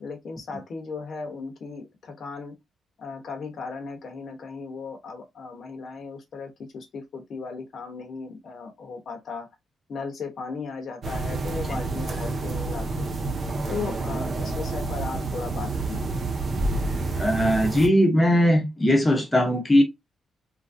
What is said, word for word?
लेकिन साथ ही जो है उनकी थकान अ, का भी कारण है कहीं न कहीं वो अब अ, महिलाएँ उस तरह की चुस्ती-फुर्ती वाली काम नहीं अ, हो पाता। नल से पानी आ जाता है तो वो जी। बाल्टी में भर के नहीं लाती। तो अ, इस विषय पर आप थोड़ा बात कीजिए। अ, जी, मैं ये सोचता हूँ कि